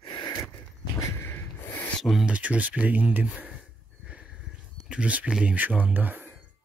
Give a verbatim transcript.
Sonunda Çuruspil'e indim. Çuruspil'deyim şu anda.